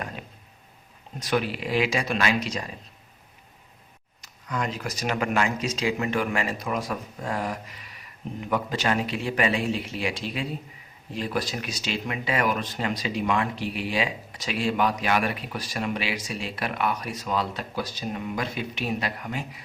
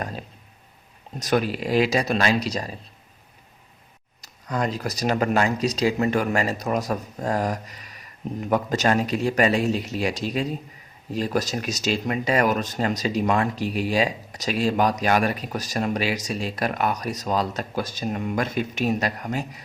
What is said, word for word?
Sorry eight है तो nine की जानिब। हाँ जी, क्वेश्चन नंबर नाइन की स्टेटमेंट और मैंने थोड़ा सा वक्त बचाने के लिए पहले ही लिख लिया है, ठीक है जी। ये क्वेश्चन की स्टेटमेंट है और उसने हमसे डिमांड की गई है। अच्छा, ये बात याद रखें, क्वेश्चन नंबर एट से लेकर आखिरी सवाल तक, क्वेश्चन नंबर फिफ्टीन तक हमें